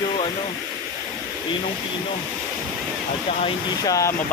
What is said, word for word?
ano, pinong-pino at saka hindi siya mababa.